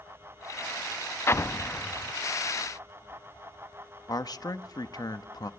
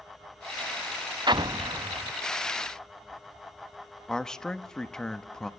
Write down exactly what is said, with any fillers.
Our strength returned promptly.